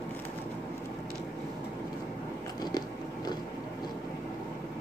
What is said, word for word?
(no speech)